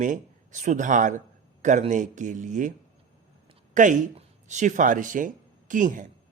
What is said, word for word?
में सुधार करने के लिए कई सिफारिशें की हैं।